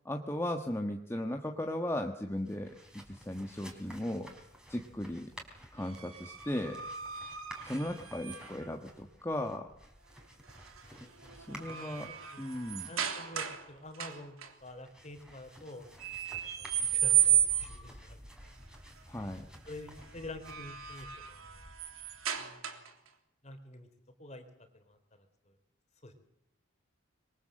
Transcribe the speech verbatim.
あとはそのみっつの中からは自分で実際に商品をじっくり観察してその中からいっこ選ぶとか、それはうん Amazon とか楽天とかだといくらも同じはいそれそれでランキングみっつ見るけどランキングみっつどこがいいとかっていうのもあったらちょっとそうです